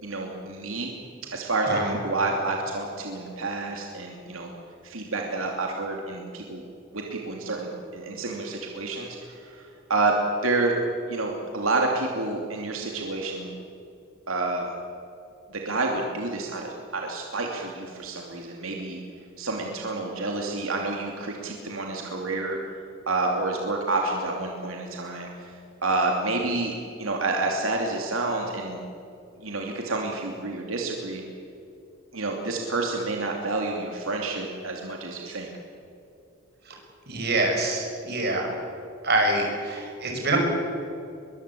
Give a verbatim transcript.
you know, me, as far as like Uh-huh. people I've I've talked to in the past and, you know, feedback that I, I've heard in people with people in certain in, in similar situations, uh, there, you know, a lot of people in your situation, uh, the guy would do this out of out of spite for you for some reason, maybe some internal jealousy. I know you critiqued him on his career uh, or his work options at one point in time. Uh, maybe you know, as, as sad as it sounds, and you know, you could tell me if you agree or disagree. You know, this person may not value your friendship as much as you think. Yes. Yeah. I it's been a